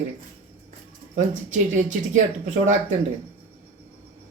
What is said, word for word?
ಒಂದು ಚಿಟಿಕೆ ಅಟ್ಟು ಸೋಡಾ ಹಾಕ್ತೇನೆ ರೀ.